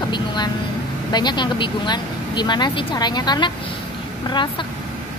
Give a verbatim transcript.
kebingungan, banyak yang kebingungan gimana sih caranya, karena merasa